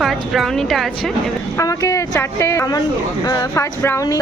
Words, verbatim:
ফাজ ব্রাউনিটা আছে আমাকে চারটে আমন্ড ফাজ ব্রাউনি